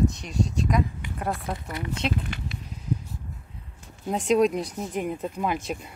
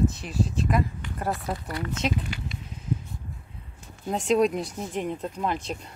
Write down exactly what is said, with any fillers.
Мальчишечка, красотунчик. На сегодняшний день этот мальчик